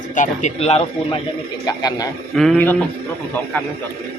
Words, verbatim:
แต่ติดเวลารถปูนมาจะไม่เกะกะกันนะมีรถผมรถผมสองคันนะจอด